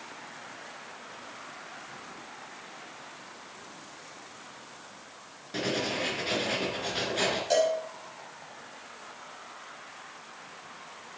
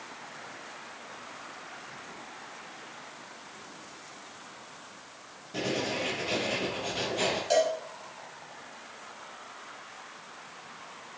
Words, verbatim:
(no speech)